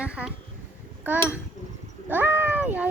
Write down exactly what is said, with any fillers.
นะคะก็ว้าย